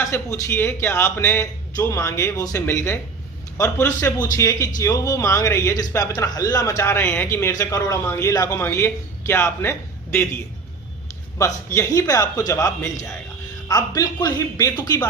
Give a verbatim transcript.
से पूछिए कि आपने जो मांगे वो उसे मिल गए, और पुरुष से पूछिए कि जो वो मांग रही है, जिस पे आप इतना हल्ला मचा रहे हैं कि मेरे से करोड़ों मांग लिए, लाखों मांग लिए, क्या आपने दे दिए। बस यहीं पे आपको जवाब मिल जाएगा। आप बिल्कुल ही बेतुकी बात